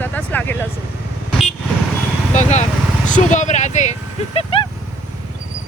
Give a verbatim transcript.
तास लागेल अजून. बघा शुभम राजे